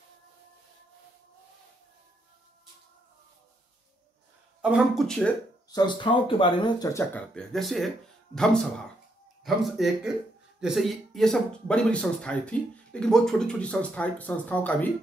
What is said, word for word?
अब हम कुछ संस्थाओं के बारे में चर्चा करते हैं, जैसे धम्मसभा। धम्म एक, जैसे ये ये सब बड़ी बड़ी संस्थाएं थी, लेकिन बहुत छोटी छोटी संस्थाएं संस्थाओं का भी